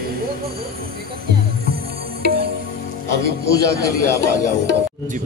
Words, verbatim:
अभी पूजा के लिए आप आ जाओ।